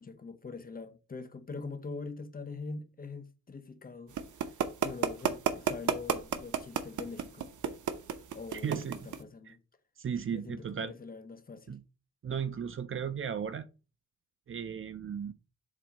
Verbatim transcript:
yo como por ese lado. Entonces, co- pero como todo ahorita está egen- gentrificado, uno pues, sabe lo- los chistes de México o lo que Sí, está pasando. sí, sí, Entonces sí, siento que por total. ese lado es más fácil. No, incluso creo que ahora, eh,